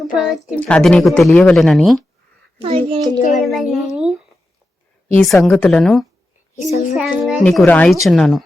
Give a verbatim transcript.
అది నీకు తెలియవలెనని ఈ సంగతులను నీకు రాయిచున్నాను.